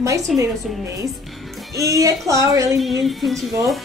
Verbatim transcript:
mais sulei no sul mês. E, é claro, ela me incentivou